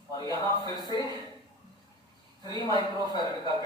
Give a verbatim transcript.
और यहाँ फिर से थ्री माइक्रोफैरड का